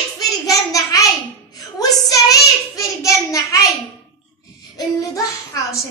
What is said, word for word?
في الجنة حي، والشهيد في الجنة حي، اللي ضحى عشان